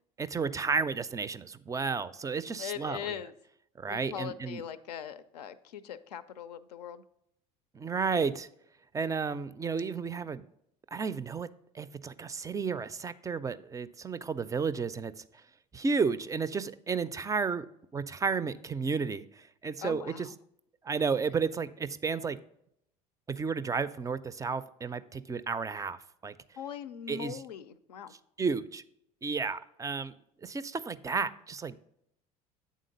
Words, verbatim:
It's a retirement destination as well, so it's just It slow, is. We right? call And it the, and like, uh, uh, Q-tip capital of the world. Right, and, um, you know, even we have a I don't even know what if it's like a city or a sector, but it's something called The Villages, and it's huge, and it's just an entire retirement community, and Oh, so it wow. just I know, it but it's like it spans, like if you were to drive it from north to south, it might take you an hour and a half, like, Holy it is moly, wow. huge. Yeah, um, it's just stuff like that, just like